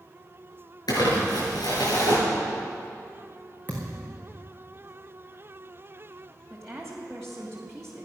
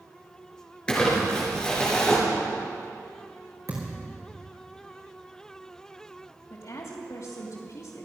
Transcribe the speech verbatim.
But as it bursts into pieces,